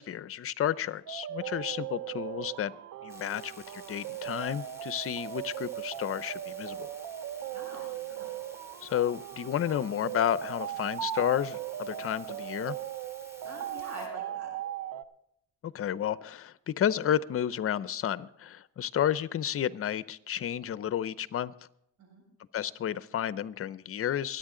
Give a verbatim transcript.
Spheres or star charts, which are simple tools that you match with your date and time to see which group of stars should be visible. Oh, cool. So, do you want to know more about how to find stars other times of the year? Oh, yeah, I like that. Okay, well, because Earth moves around the sun, the stars you can see at night change a little each month. Hmm. The best way to find them during the year is